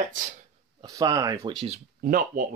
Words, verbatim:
a five, which is not what